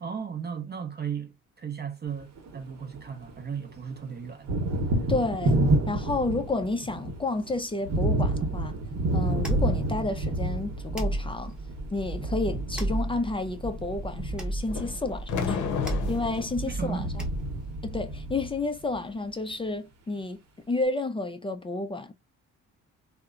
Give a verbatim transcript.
哦，那那可以可以下次单独过去看看，反正也不是特别远。对，然后如果你想逛这些博物馆的话，嗯，如果你待的时间足够长，你可以其中安排一个博物馆是星期四晚上去，因为星期四晚上，呃对，因为星期四晚上就是你约任何一个博物馆